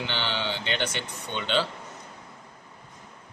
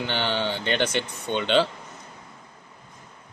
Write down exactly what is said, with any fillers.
uh, dataset folder.